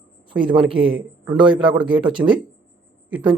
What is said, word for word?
So ఇది మనకి రెండు వైపులా కూడా గేట్ వచ్చింది. ఇటు నుంచి